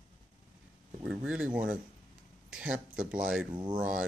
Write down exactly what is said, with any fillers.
But we really want to tap the blade right